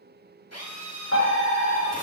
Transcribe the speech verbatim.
(no speech)